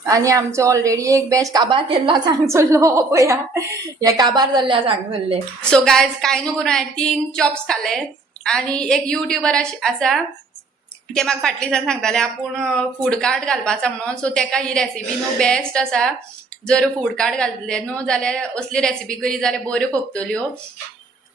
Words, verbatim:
आणि आमचो ऑलरेडी एक बॅच काबार केल्ला सांगचो पया हे काबार जाल्ल्या सांगचल्ले. सो गायज काय नको हांवें तीन चॉप्स खाले आणि एक युट्यूबर आसा ते म्हाका फाटली दिसान सांगताले आपूण फूड कार्ट घालपा आसा म्हणून. सो तेका ही रेसिपी न्हू बेस्ट आसा. जर फूड कार्ट घातले न्हू जाल्यार असली रेसिपी करी जाल्यार बऱ्यो खपतल्यो.